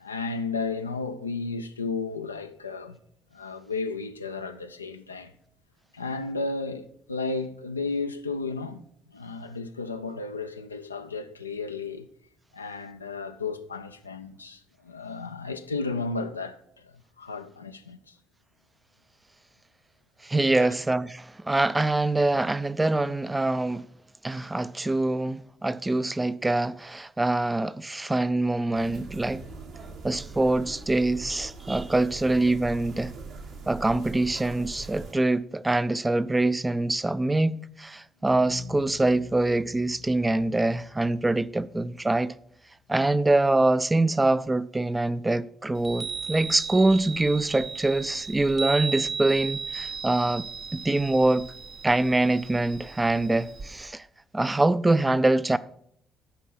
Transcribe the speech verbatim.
and uh, you know we used to like uh, uh, wave each other at the same time, and uh, like they used to you know uh, discuss about every single subject clearly, and uh, those punishments, uh, I still remember that uh, hard punishments. Yes, uh, uh, and uh, another one, um, uh, achu, achus like a, uh fun moment, like a sports days, a cultural event, a competitions, a trip, and celebrations uh, make uh, school's life uh, existing and uh, unpredictable, right? And uh, sense of routine and uh, growth. Like schools give structures, you learn discipline, uh, teamwork, time management, and uh, how to handle challenges